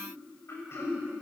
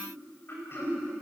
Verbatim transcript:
(no speech)